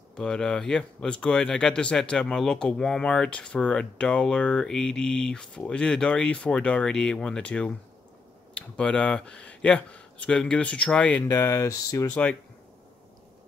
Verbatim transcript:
But uh, yeah, let's go ahead. I got this at uh, my local Walmart for a dollar eighty-four. Is it a dollar eighty-four or a dollar eighty-eight? One of the two. But uh, yeah, let's go ahead and give this a try and uh, see what it's like.